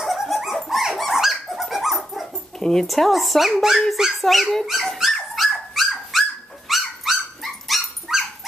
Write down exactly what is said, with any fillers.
Can you tell somebody's excited?